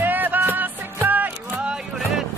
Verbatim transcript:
世界は揺れて